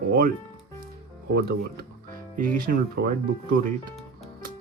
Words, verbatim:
all over the world. Education will provide book to read,